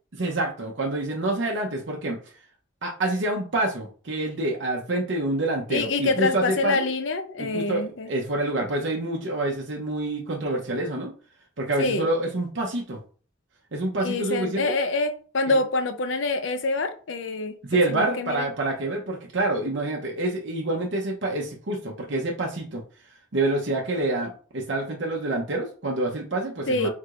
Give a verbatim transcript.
Sí, exacto, cuando dicen no se adelante es porque a- así sea un paso que es de al frente de un delantero Y, y y que justo hace traspase la paso línea. y justo eh, es fuera de lugar. Por eso hay mucho, a veces es muy controversial eso, ¿no? Porque a veces solo sí. es un pasito, es un Y pasito dicen, eh, suficiente. eh, eh, cuando, que- cuando ponen e- ese bar, eh, Sí, el dicen VAR que para, miren. para que ver, porque claro, imagínate, es, igualmente ese pa- es justo, porque ese pasito de velocidad que le da está al frente de los delanteros, cuando hace el pase, pues el VAR Sí.